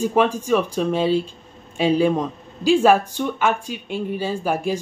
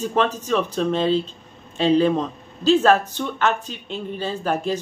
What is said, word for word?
the quantity of turmeric and lemon. These are two active ingredients that get